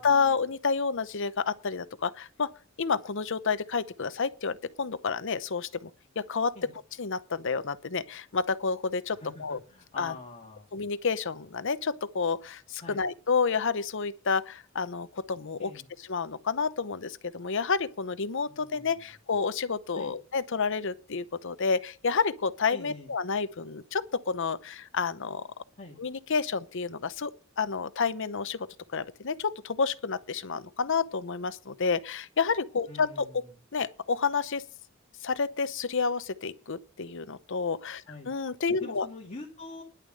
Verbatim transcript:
た似たような事例があったりだとか、ま、今この状態で書いてくださいって言われて、今度からね、そうしても、いや、変わってこっええ。ちになったんだよなってね、またここでちょっとこう、あああ。コミュニケーションがね、ちょっとこう少なはい。いと、やはりそういった、あの、ことも起きてええ。しまうのかなと思うんですけども、やはりこのリモートでね、こうお仕事をはい。ね、取られるっていうことで、やはりこう対面でええええ。はない分、ちょっとこの、あの、はい。コミュニケーションっていうのが、そあの、対面のお仕事と比べてね、ちょっと乏しくなってしまうのかなと思いますので、やはりこううーちゃんとおん。ね、お話しされてすり合わせていくっていうのと、はい。うん、っていうでものはその誘導